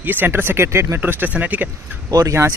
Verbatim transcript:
ये central secretariat metro station है, ठीक है। और यहाँ से